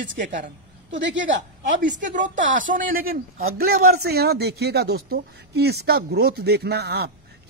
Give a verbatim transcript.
के कारण। तो देखिएगा अब इसके ग्रोथ तो आसो नहीं, लेकिन अगले वर्ष यहाँ देखिएगा दोस्तों कि इसका ग्रोथ देखना आप